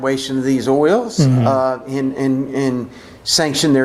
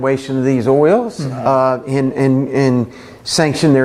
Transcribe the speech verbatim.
of these oils mm-hmm. uh, and, and, and sanction their